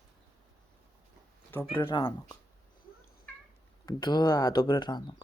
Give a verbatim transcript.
Добрий ранок. Да, добрий ранок.